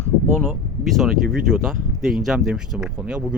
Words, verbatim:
Onu bir sonraki videoda değineceğim demiştim o konuya. Bugün